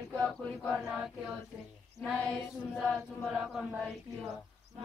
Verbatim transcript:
kuliko wanawake wote, naye Yesu mzao wa tumbo lako mbarikiwa.